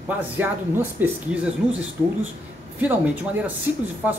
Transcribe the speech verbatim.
baseado nas pesquisas, nos estudos, finalmente, de maneira simples e fácil,